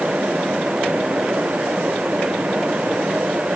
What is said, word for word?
(no speech)